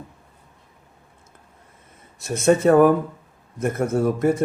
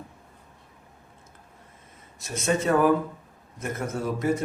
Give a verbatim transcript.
Се сеќавам дека дедо Петре